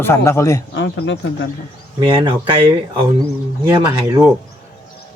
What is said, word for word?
สันนะเขาเลยเอาทะลุสันๆแม่เอาไก่เอาเงี้ยมาให้ลูก